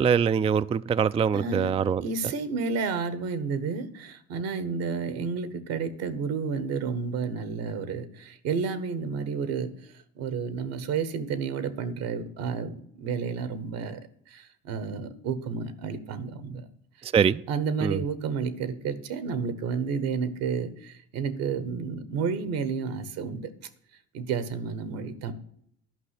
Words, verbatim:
இல்ல, இல்ல நீங்க ஒரு குறிப்பிட்ட காலத்துல அ உங்களுக்கு ஆர்வம் வந்துச்சா? இசை மேல ஆர்வம் இருந்தது. ஆனா, இந்த எங்களுக்கு கிடைத்த குரு வந்து ரொம்ப நல்ல ஒரு எல்லாமே இந்த மாரி ஒரு ஒரு நம்ம சுய சிந்தனையோட பண்ற அ வேலையெல்லாம் ரொம்ப அ ஊக்கம் அளிப்பாங்க அவங்க. சரி. அந்த மாரி ம். ஊக்கம் அளிக்கிறதுக்கச்ச நம்மளுக்கு வந்து இது எனக்கு எனக்கு ம் மொழி மேலயும் ஆசை உண்டு. வித்தியாசமான மொழி தான்.